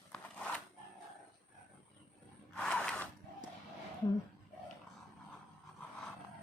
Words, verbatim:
Hmm.